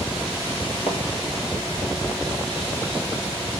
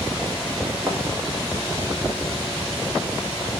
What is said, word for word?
(no speech)